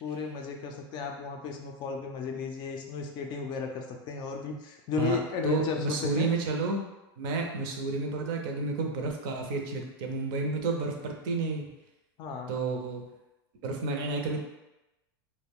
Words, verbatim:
पूरे मजे कर सकते हैं आप वहाँ पे स्नोफॉल पे मजे लीजिए, स्नो स्केटिंग वगैरह कर सकते हैं और भी जो भी हाँ तो एडवेंचर्स होते मसूरी हैं। में चलो। मैं मसूरी में पता है, क्योंकि मेरे को बर्फ काफी अच्छी लगती है, मुंबई में तो बर्फ पड़ती नहीं। हाँ तो बर्फ मैंने नहीं कभी